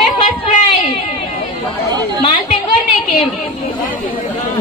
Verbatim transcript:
First prize. Maltengur Nikim.